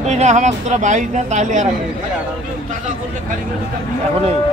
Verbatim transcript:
তুই না আমার তোরা ভাই না তাইলে আর এখন